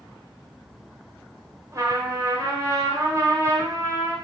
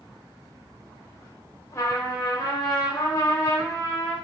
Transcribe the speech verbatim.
(no speech)